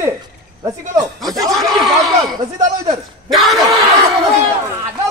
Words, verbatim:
रस्सी खोलो, रस्सी डालो इधर।